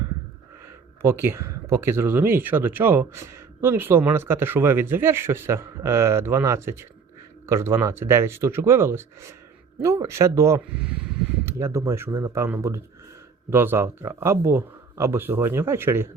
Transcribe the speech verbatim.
поки, поки зрозуміють, що до чого. Ну, одним словом, можна сказати, що вивід завершився. дванадцять, кажу дванадцять, дев'ять штучок вивелось. Ну, ще до, я думаю, що вони, напевно, будуть до завтра. Або, або сьогодні ввечері.